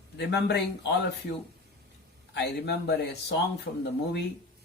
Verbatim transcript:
remembering all of you, I remember a song from the movie